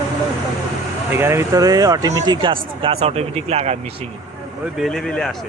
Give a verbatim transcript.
এখানে ভিতরে অটোমেটিক গাছ গাছ অটোমেটিক লাগায় মেশিন, ওই বেলে বেলে আসে।